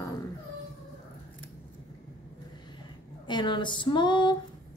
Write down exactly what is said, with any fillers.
Um, and on a small